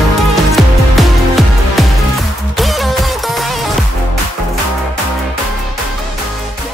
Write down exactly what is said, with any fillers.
(no speech)